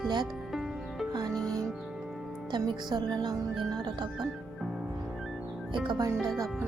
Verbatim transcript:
आणि त्या मिक्सरला लावून घेणार आहोत आपण. एका भांड्यात आपण